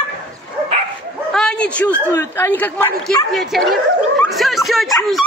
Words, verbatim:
Они чувствуют, они как маленькие дети, они все-все чувствуют.